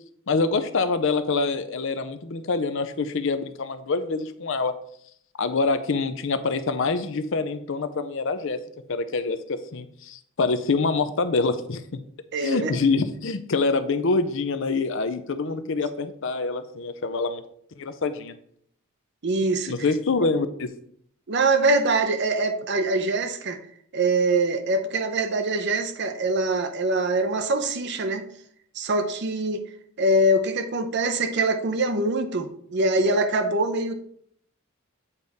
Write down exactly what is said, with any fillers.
Mas eu gostava dela, que ela, ela era muito brincalhona. Acho que eu cheguei a brincar umas duas vezes com ela. Agora, a que não tinha aparência mais diferentona pra mim era a Jéssica, cara. Que a Jéssica, assim, parecia uma mortadela. Assim, é. de, que ela era bem gordinha, né? E aí todo mundo queria apertar ela, assim. Achava ela muito engraçadinha. Isso. Não sei se tu lembra disso. Não, é verdade. É, é, a, a Jéssica... É, é porque, na verdade, a Jéssica, ela, ela era uma salsicha, né? Só que é, o que que acontece é que ela comia muito, e aí ela acabou meio